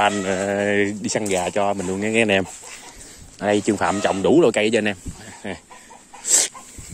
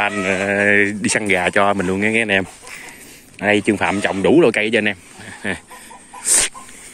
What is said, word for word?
anh đi săn gà cho mình luôn nghe anh em. Đây Trương Phạm trồng đủ loại cây cho anh em.